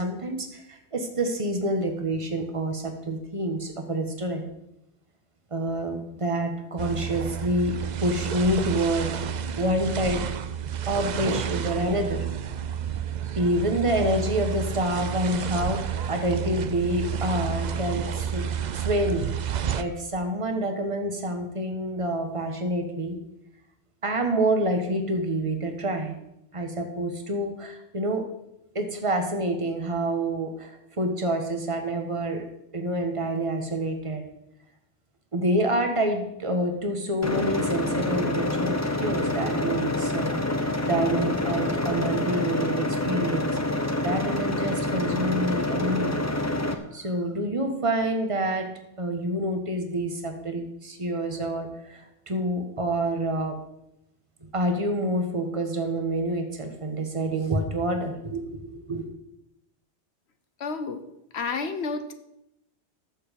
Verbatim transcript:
Sometimes it's the seasonal decoration or subtle themes of a restaurant uh, that consciously push me toward one type of dish over another. Even the energy of the staff and how attentive they are can sw- sway me. If someone recommends something uh, passionately, I am more likely to give it a try. I suppose too, you know, it's fascinating how food choices are never, you know, entirely isolated. They are tied uh, to so many sensory and emotional cues that makes uh, dining out a multi-layered experience that isn't just consuming a meal. So, do you find that uh, you notice these subtle cues or too, or uh, are you more focused on the menu itself and deciding what to order? Oh, I note